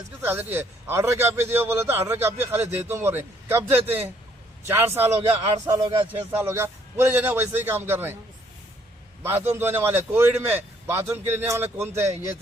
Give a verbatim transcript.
Order copy दियो बोले तो ऑर्डर कॉपी खाली दे तुम बोल रहे कब देते हैं? चार साल हो गया, आठ साल हो गया, छह साल हो गया, पूरे जने वैसे ही काम कर रहे हैं। बाथरूम धोने वाले कोविड में बाथरूम क्लीनर वाले कौन थे? ये थे।